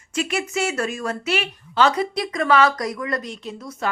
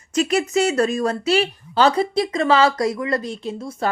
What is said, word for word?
ಚಿಕಿತ್ಸೆ ದೊರೆಯುವಂತೆ ಅಗತ್ಯ ಕ್ರಮ ಕೈಗೊಳ್ಳಬೇಕೆಂದು